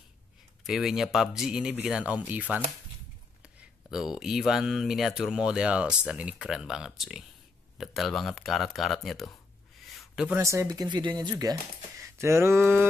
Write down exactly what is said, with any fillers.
V W-nya P U B G ini bikinan Om Ivan. Tuh, Ivan Miniature Models, dan ini keren banget cuy. Detail banget karat-karatnya tuh. Udah pernah saya bikin videonya juga. Terus